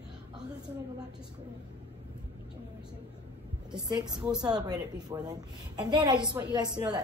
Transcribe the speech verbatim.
Oh, that's when I go back to school. January sixth. The sixth, we'll celebrate it before then. And then I just want you guys to know that